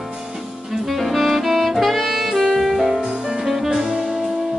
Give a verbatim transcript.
(no speech)